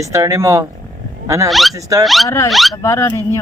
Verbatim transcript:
Sister ni mo. Ana, sister? Para, para ninyo.